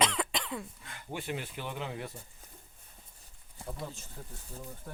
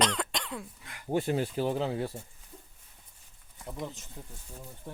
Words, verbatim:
восемьдесят килограмм веса. Обратно с этой стороны.